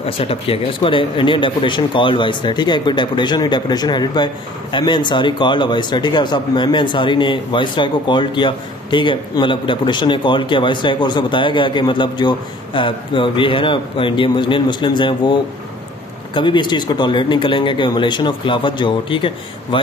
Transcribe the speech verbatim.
Setup किया गया। इसके बाद इंडियन डेपुटेशन कॉल्ड वाइसराय, ठीक है, एक deputation deputation headed by M A Ansari called viceroy, ठीक है, साहब एम ए अंसारी ने वाइसराय को कॉल किया, ठीक है, मतलब डेपुटेशन ने कॉल किया वाइसराय को और उसे बताया गया कि मतलब जो ये है ना इंडियन इंडियन मुस्लिम्स हैं वो कभी भी इस चीज़ को टॉलरेट नहीं करेंगे कि मलेशियन ऑफ खिलाफत जो हो, ठीक है।